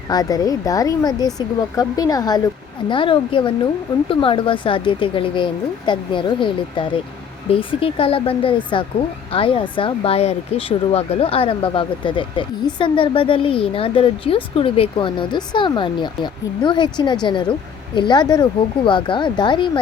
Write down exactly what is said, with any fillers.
ಆದರೆ ದಾರಿ ಮಧ್ಯೆ ಸಿಗುವ ಕಬ್ಬಿನ ಹಾಲು ಅನಾರೋಗ್ಯವನ್ನು ಉಂಟು ಮಾಡುವ ಸಾಧ್ಯತೆಗಳಿವೆ ಎಂದು ತಜ್ಞರು ಹೇಳುತ್ತಾರೆ. ಬೇಸಿಗೆ ಕಾಲ ಬಂದರೆ ಸಾಕು, ಆಯಾಸ, ಬಾಯಾರಿಕೆ ಶುರುವಾಗಲು ಆರಂಭವಾಗುತ್ತದೆ. ಈ ಸಂದರ್ಭದಲ್ಲಿ ಏನಾದರೂ ಜ್ಯೂಸ್ ಕುಡಿಬೇಕು ಅನ್ನೋದು ಸಾಮಾನ್ಯ. ಇನ್ನೂ ಹೆಚ್ಚಿನ ಜನರು ಎಲ್ಲಾದರೂ ಹೋಗುವಾಗ ದಾರಿ